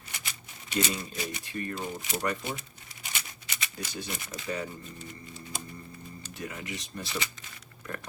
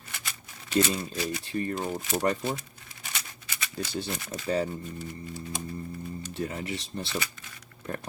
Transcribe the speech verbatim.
getting a two-year-old four by four. This isn't a bad... Mm, did I just mess up?